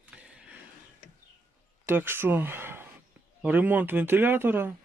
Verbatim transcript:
Так що ремонт вентилятора